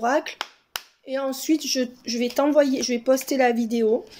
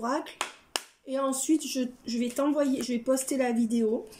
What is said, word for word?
oracle. Et ensuite, je, je vais t'envoyer, je vais poster la vidéo